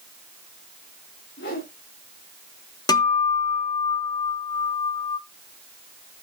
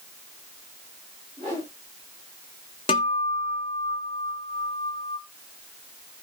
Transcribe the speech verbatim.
(no speech)